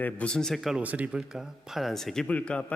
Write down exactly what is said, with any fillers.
무슨 색깔 옷을 입을까? 파란색 입을까?